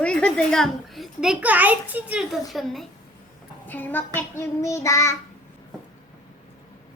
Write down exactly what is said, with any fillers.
이거 내가 내 거 아예 치즈를 더 줬네. 잘 먹겠습니다.